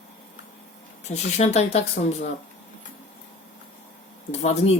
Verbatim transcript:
Przecież święta i tak są za dwa dni.